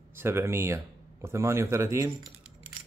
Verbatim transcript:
سبعمية وثمانية وثلاثين